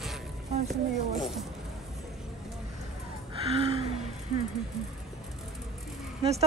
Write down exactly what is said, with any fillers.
Ой, смеялась.